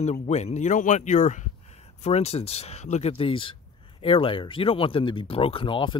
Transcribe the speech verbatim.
in the wind. You don't want your, for instance, look at these air layers. You don't want them to be broken off in